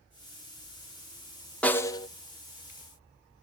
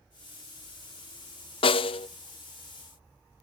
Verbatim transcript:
(no speech)